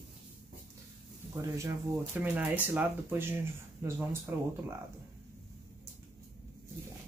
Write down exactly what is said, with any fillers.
Agora eu já vou terminar esse lado, depois a gente, nós vamos para o outro lado. Obrigada.